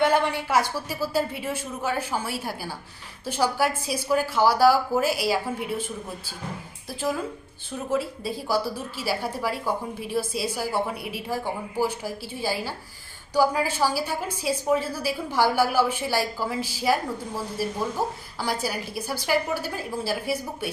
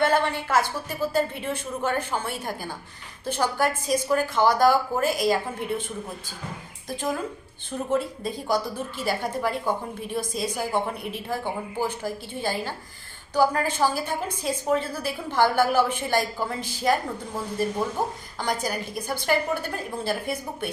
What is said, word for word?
বেলা মানে কাজ করতে করতে আর ভিডিও শুরু করার সময়ই থাকে না, তো সব কাজ শেষ করে খাওয়া দাওয়া করে এই এখন ভিডিও শুরু করছি। তো চলুন শুরু করি, দেখি কত দূর কী দেখাতে পারি, কখন ভিডিও শেষ হয়, কখন এডিট হয়, কখন পোস্ট হয়, কিছুই জানি না। তো আপনারা সঙ্গে থাকুন, শেষ পর্যন্ত দেখুন। ভালো লাগলে অবশ্যই লাইক কমেন্ট শেয়ার, নতুন বন্ধুদের বলবো আমার চ্যানেলটিকে সাবস্ক্রাইব করে দেবেন এবং যারা ফেসবুক পেজ